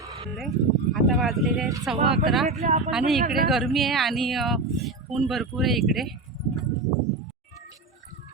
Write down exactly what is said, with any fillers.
आता वाजलेले आहेत सव्वा अकरा आणि इकडे गरमी आहे आणि ऊन भरपूर आहे इकडे.